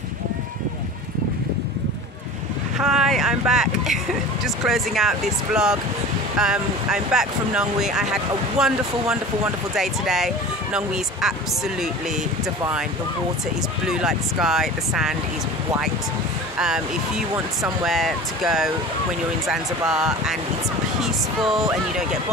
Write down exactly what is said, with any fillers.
Hi, I'm back. Just closing out this vlog. Um, I'm back from Nongui. I had a wonderful, wonderful, wonderful day today. Nongui is absolutely divine. The water is blue like the sky. The sand is white. Um, if you want somewhere to go when you're in Zanzibar and it's peaceful and you don't get